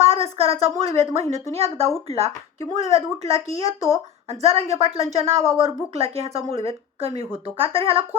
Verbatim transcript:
पारसकराचा मूळव्याध महिन्यातून एकदा उठला की मूळव्याध उठला की येतो आणि जरांगे पाटलांच्या नावावर भुकला की ह्याचा मूळव्याध कमी होतो. का तर ह्याला